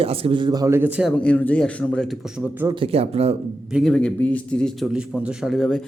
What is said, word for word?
আজকে ভিডিওটি ভালো লেগেছে এবং এই অনুযায়ী একশো নম্বরের একটি প্রশ্নপত্র থেকে আপনারা ভেঙে ভেঙে বিশ তিরিশ চল্লিশ পঞ্চাশ ষাট এভাবে